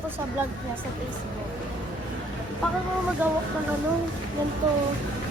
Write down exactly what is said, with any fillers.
Sa vlog niya sa Facebook. Baka nga magawak ng ano, ganito.